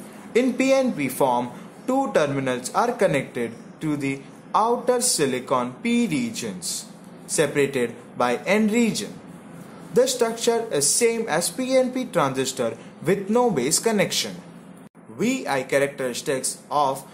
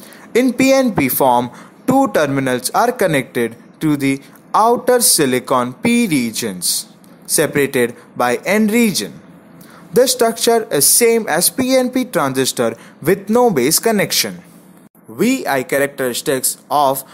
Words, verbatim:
In P N P form, two terminals are connected to the outer silicon P regions, separated by N region. The structure is same as P N P transistor with no base connection. V I characteristics of